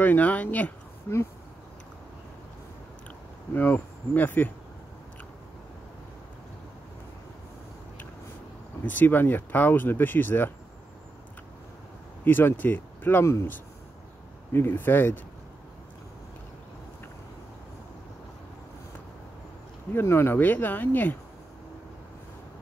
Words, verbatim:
Oi, Nanya. Hum? Meu, minha filha. I can see one of your pals in the bushes there. He's on to plums. You're getting fed. You're not away, that, aren't you?